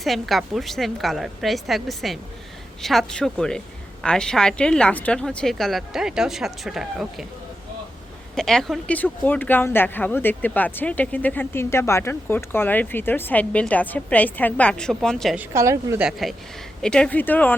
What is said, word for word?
Same কাপড় same colour, price থাকবে same সাতশো করে। আর শার্টের লাস্ট ওয়ান হচ্ছে এই কালারটা, এটাও সাতশো টাকা। ওকে, এখন কিছু কোট গাউন দেখাবো। দেখতে পাচ্ছেন এটা কিন্তু এখানে তিনটা বাটন, কোট কলারের ভিতর সাইড বেল্ট আছে, প্রাইস থাকবে আটশো পঞ্চাশ। কালারগুলো দেখাই, এটার ভিতর